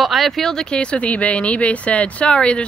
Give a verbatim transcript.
I appealed the case with eBay, and eBay said, sorry, there's